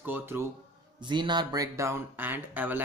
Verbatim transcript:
go through Xenar breakdown and avalanche